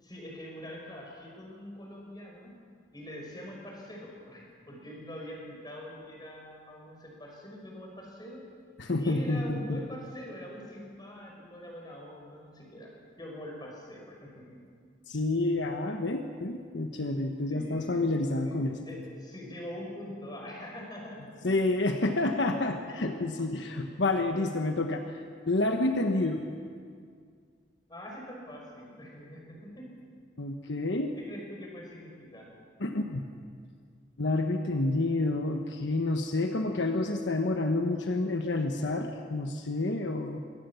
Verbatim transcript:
Sí, es que una vez trabajé con un colombiano y le decíamos el parcero, po, porque él no había pintado lo que era más o menos el parcero, quedó como el parcero, y él era un buen parcero, era muy simpático, era buena onda, así que era, quedó como el parcero. Sí, ah, ve, ve, qué chévere, entonces ya estás Sí, familiarizado con eso. eh, sí, llevo un punto. Sí, sí. Vale, listo, me toca. Largo y tendido. Ah, sí, está fácil. Ok. ¿Qué crees tú que puede significar? Largo y tendido. Ok, no sé, como que algo se está demorando mucho en, en realizar. No sé, o.